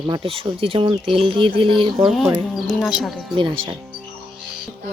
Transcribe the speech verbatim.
মাটির সবজি যেমন তেল দিয়ে দিলে বড় করে, বিনা সারে বিনা সারে